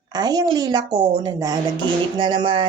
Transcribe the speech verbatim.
Ay, ang Lila ko, nananaginip na naman.